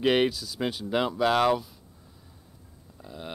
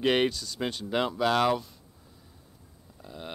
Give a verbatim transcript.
gauge suspension dump valve. Uh,